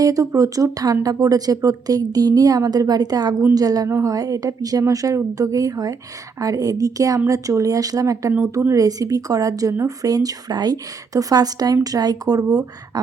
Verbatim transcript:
যেহেতু প্রচুর ঠান্ডা পড়েছে, প্রত্যেক দিনই আমাদের বাড়িতে আগুন জ্বালানো হয়। এটা পিসেমশাইয়ের উদ্যোগেই হয়। আর এদিকে আমরা চলে আসলাম একটা নতুন রেসিপি করার জন্য, ফ্রেঞ্চ ফ্রাই। তো ফার্স্ট টাইম ট্রাই করব।